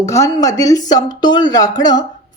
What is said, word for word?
दोघांमधील समतोल राखणं